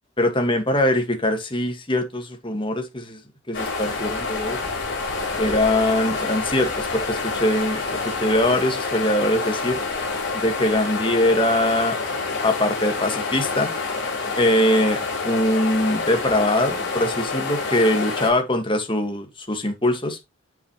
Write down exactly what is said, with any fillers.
pero también para verificar si ciertos rumores que se, que se esparcieron de vos eran, eran ciertos, porque escuché, escuché a varios historiadores decir de que Gandhi era, aparte de pacifista, eh, un depravado, por así decirlo, que luchaba contra su- sus impulsos